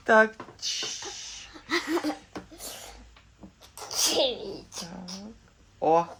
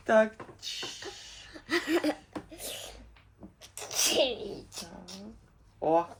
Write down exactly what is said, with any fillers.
Так. О.